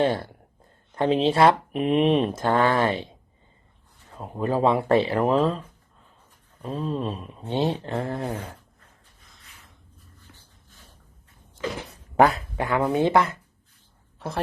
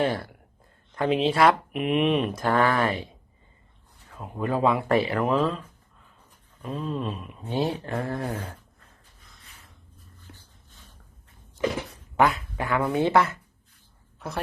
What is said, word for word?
ทำอย่างนี้ครับอืมใช่โอ้โหระวังเตะนะวะอืมนี้อ่าไปไปหามามีไป